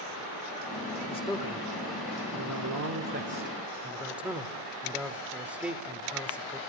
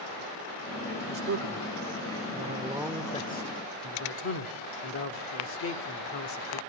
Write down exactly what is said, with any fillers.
That's good. A long fast. You've got a tunnel, kind of escape from the chaos of